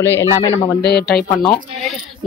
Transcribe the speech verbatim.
எல்லாமே நம்ம வந்து ட்ரை பண்ணோம்.